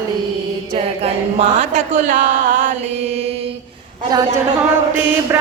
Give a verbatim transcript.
జగన్మాతకు లాలి.